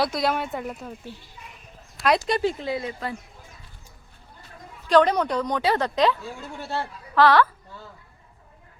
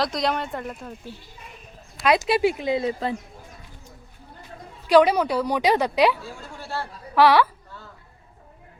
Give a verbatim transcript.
तुझ्यामुळे चढला वरती. आहेत काय पिकलेले पण? केवढे मोठे मोठे होतात ते? हा